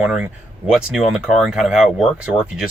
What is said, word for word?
wondering what's new on the car and kind of how it works, or if you just